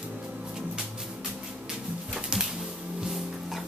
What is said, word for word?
(no speech)